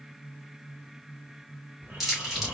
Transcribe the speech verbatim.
(no speech)